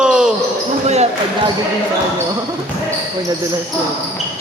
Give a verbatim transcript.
Ano kaya pag-agad din tayo? Huwag na doon